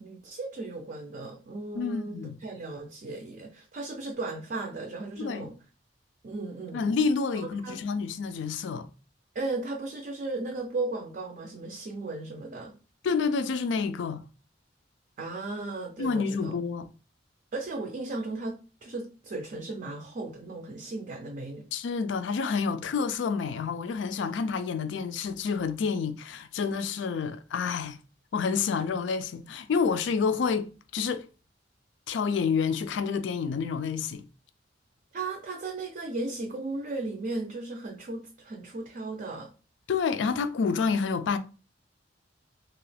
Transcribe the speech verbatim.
女记者有关的，嗯，不嗯，太了解耶。她是不是短发的？然后就是那对，种，嗯嗯，很利落的一个职场女性的角色。呃，她不是就是那个播广告吗？什么新闻什么的对对对，就是那一个啊？对，新闻女主我知道。播。而且我印象中她就是嘴唇是蛮厚的那种很性感的美女。是的，她就很有特色美，然后我就很喜欢看她演的电视剧和电影，真的是，哎，我很喜欢这种类型，因为我是一个会就是挑演员去看这个电影的那种类型。她她在那个《延禧攻略》里面就是很出很出挑的。对，然后她古装也很有扮。